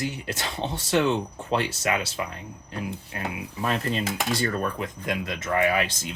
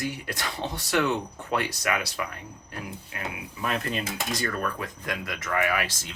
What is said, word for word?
It's also quite satisfying, and in my opinion, easier to work with than the dry ice even.